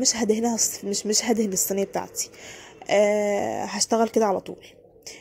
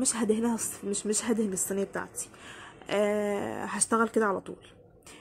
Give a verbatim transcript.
مش هدهنها، مش مش هدهن الصينيه بتاعتي، أه هشتغل كده على طول.